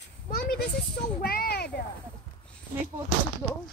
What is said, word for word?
Mommy, this is so red. May photos though.